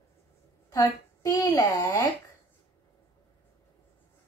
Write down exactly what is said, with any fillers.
thirty lakh